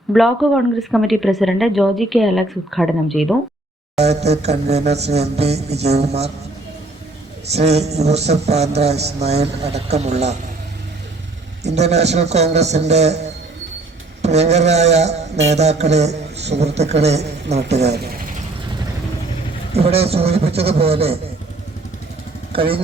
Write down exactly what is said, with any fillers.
Block Congress committee president Joji K Alex ഉദ്ഘാടനം ചെയ്തു. Convener Shri M P Vijayakumar, Shri Yusuf Panthra Ismail അടക്കമുള്ള ഇന്ത്യൻ നാഷണൽ കോൺഗ്രസിന്റെ പ്രിയങ്കരായ നേതാക്കളെ, സുഹൃത്തുക്കളെ, നാട്ടുകാർ, ഇവിടെ സൂചിപ്പിച്ചതുപോലെ കഴിഞ്ഞ